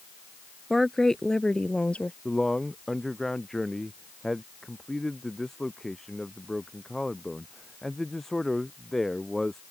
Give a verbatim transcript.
Four great Liberty loans were. The long underground journey had completed the dislocation of the broken collarbone, and the disorder there was